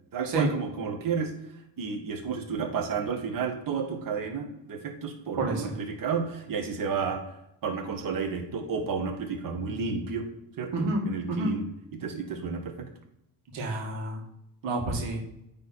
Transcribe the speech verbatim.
tal cual Sí, como, como lo quieres, y, y es como si estuviera pasando al final toda tu cadena de efectos por por un eso. amplificador, y ahí sí se va para una consola directo o para un amplificador muy limpio, ¿cierto? Ujú, En el ujú. clean, y te, y te suena perfecto. Ya. No, pues sí.